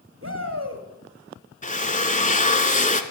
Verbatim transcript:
(no speech)